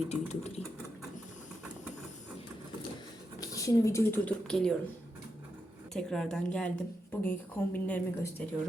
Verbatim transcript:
Videoyu durdurayım. Şimdi videoyu durdurup geliyorum. Tekrardan geldim. Bugünkü kombinlerimi gösteriyorum.